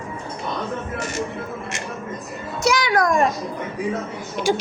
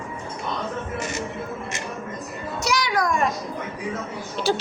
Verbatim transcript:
কেন একটু